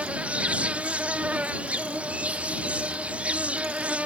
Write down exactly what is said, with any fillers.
(no speech)